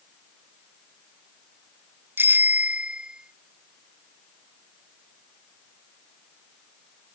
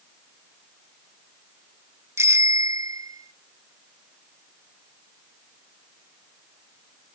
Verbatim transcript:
(no speech)